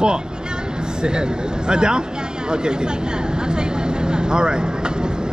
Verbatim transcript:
What? Uh, down? Yeah, yeah. Okay, okay. Like that. I'll tell you when I'm done. All right.